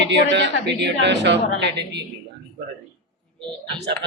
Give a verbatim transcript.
ভিডিওটা ভিডিওটা সব কেটে দিয়ে দিলাম আমি করে দিই। আচ্ছা।